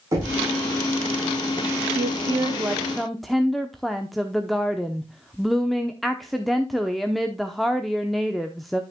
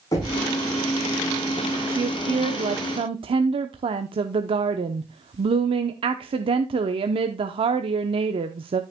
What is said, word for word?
He appeared like some tender plant of the garden, blooming accidentally amid the hardier natives of